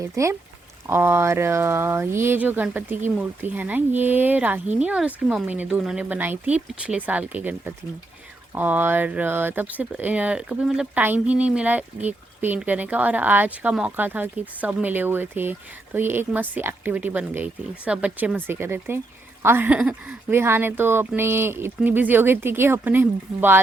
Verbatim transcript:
थे। और ये जो गणपति की मूर्ति है ना, ये राहिनी और उसकी मम्मी ने दोनों ने बनाई थी पिछले साल के गणपति में। और तब से कभी मतलब टाइम ही नहीं मिला ये पेंट करने का, और आज का मौका था कि सब मिले हुए थे, तो ये एक मस्त सी एक्टिविटी बन गई थी। सब बच्चे मज़े कर रहे थे और विहा ने तो अपने इतनी बिजी हो गई थी कि अपने बाल